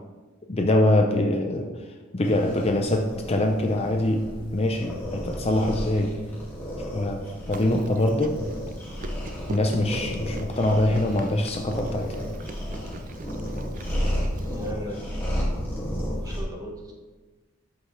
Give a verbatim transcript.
بدواء بجلسات كلام كده عادي ماشي، انت تصلح ازاي؟ فدي نقطة برضه الناس مش مش مقتنعة بيها هنا وما عندهاش الثقافة بتاعتها.